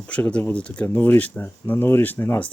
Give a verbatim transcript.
Приготувати буду таке новорічне, на новорічний настрій.